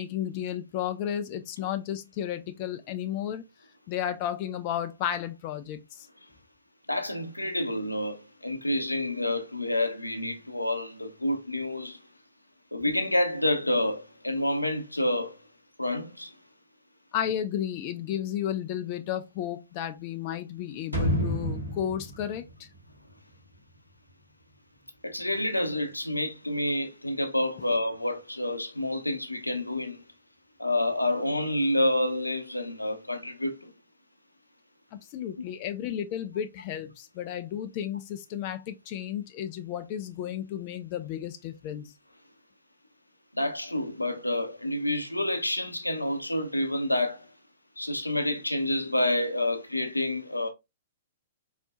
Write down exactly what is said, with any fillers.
making real progress. It's not just theoretical anymore. They are talking about pilot projects. That's incredible. Uh, increasing uh, to hear we need to all the good news. We can get that uh, environment uh, fronts. I agree. It gives you a little bit of hope that we might be able to course correct. It really does. It's make me think about uh, what uh, small things we can do in uh, our own uh, lives and uh, contribute to. Absolutely. Every little bit helps, but I do think systematic change is what is going to make the biggest difference. That's true, but uh, individual actions can also driven that systematic changes by uh, creating uh,